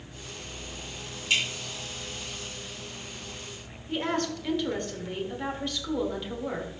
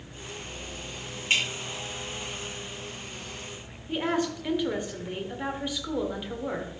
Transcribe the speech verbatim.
He asked interestedly about her school and her work.